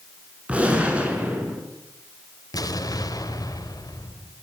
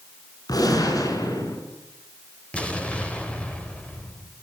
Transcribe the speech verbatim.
(no speech)